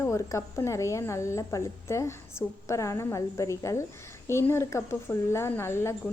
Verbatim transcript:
ஒரு கப்பு நிறைய நல்ல பழுத்த சூப்பரான மல்பரிகள், இன்னொரு கப்பு ஃபுல்லாக நல்ல